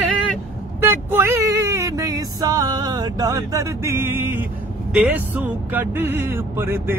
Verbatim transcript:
ते कोई नहीं साडा दर्दी देसों कड परदे